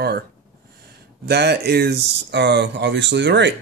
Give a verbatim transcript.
are. That is uh, obviously the rate.